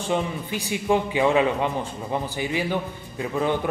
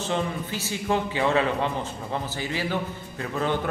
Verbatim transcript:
son físicos, que ahora los vamos, los vamos a ir viendo, pero por otro